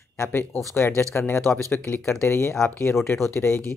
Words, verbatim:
यहाँ पे उसको एडजस्ट करने का तो आप इस पर क्लिक करते रहिए, आपकी ये रोटेट होती रहेगी।